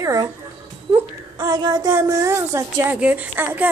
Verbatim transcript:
Hero. I got that moves like Jagger. I got